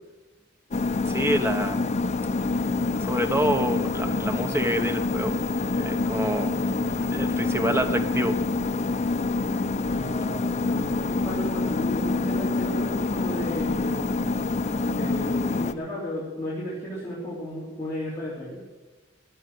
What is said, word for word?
Sí, la, sobre todo la, la música que tiene el juego es como el principal atractivo. Bueno, cuando mencionaste el como de eh, guitarra, pero no es Guitar Hero, sino como un R P G.